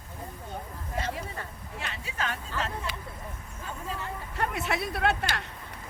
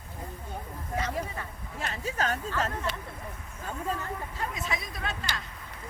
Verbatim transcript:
야, 앉아서 앉아서 앉아서. 아무데나 앉아. 할머니 사진 들어왔다.